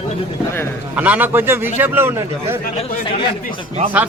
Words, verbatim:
అన్న కొంచెం V shape లో ఉండండి సార్.